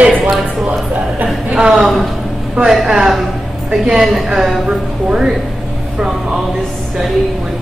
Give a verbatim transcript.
It's when it's cool outside. um, but um, again, a report from all this study would